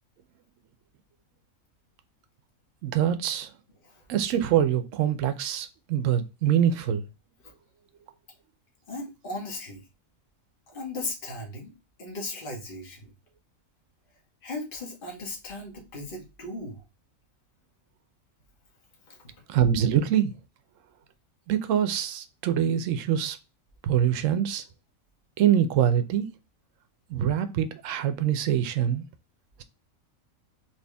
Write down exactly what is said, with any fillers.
That's a strip for you, complex but meaningful. And honestly, understanding industrialization helps us understand the present too. Absolutely. Because today's issues pollutions, inequality, rapid urbanization,